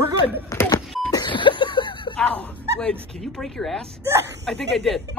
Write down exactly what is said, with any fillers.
We're good. Ow. Lance, can you break your ass? I think I did.